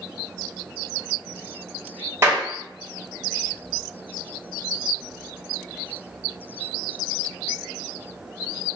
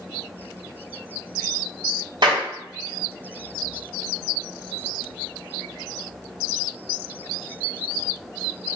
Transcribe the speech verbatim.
(no speech)